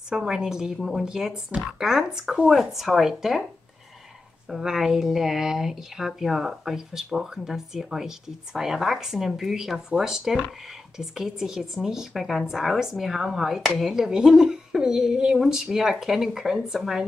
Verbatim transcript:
So, meine Lieben, und jetzt noch ganz kurz heute, weil äh, ich habe ja euch versprochen, dass ich euch die zwei Erwachsenenbücher vorstelle. Das geht sich jetzt nicht mehr ganz aus. Wir haben heute Halloween, wie ihr unschwer erkennen könnt, so meine